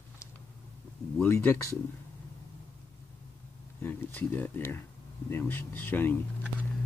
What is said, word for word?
Willie Dixon. And I can see that there. Damn, it's shining.